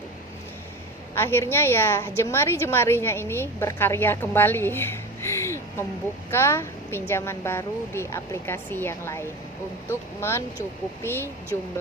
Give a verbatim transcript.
Akhirnya ya jemari-jemarinya ini berkarya kembali, membuka pinjaman baru di aplikasi yang lain untuk mencukupi jumlah